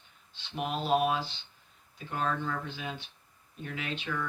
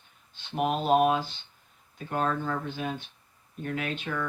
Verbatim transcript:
small loss. The garden represents your nature,